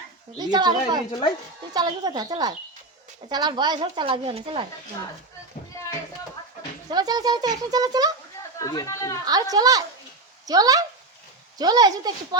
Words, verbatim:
তুই চালা তুই চালাবি কোথা চালা চালার বয়স হোক চালাবি না চালা চলো চলো চলো চলো চলো চলো আর চলা চলা চলে এসো তো একটু